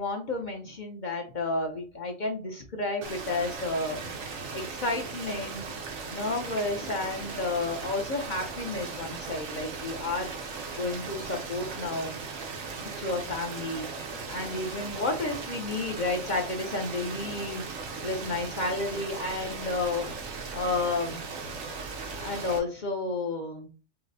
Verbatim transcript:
want to mention that uh, we, I can describe it as uh, excitement, nervous, and uh, also happiness one side. Like we are going to support now to our family, and even what else we need, right? Saturday, Sunday leave, there's nice salary, and uh, um and also